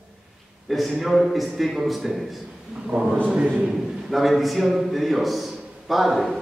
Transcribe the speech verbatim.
El Señor esté con ustedes. Con ustedes. La bendición de Dios, Padre,